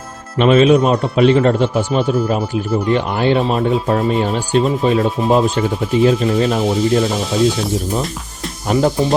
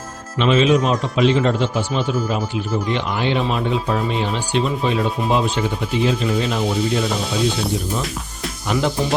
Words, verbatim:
நம்ம வேலூர் மாவட்டம் பள்ளிக்கொண்டு அடுத்த பசுமாத்தூர் கிராமத்தில் இருக்கக்கூடிய ஆயிரம் ஆண்டுகள் பழமையான சிவன் கோயிலோட கும்பாபிஷேகத்தை பற்றி ஏற்கனவே நாங்கள் ஒரு வீடியோவில் நாங்கள் பதிவு செஞ்சுருந்தோம். அந்த கும்பா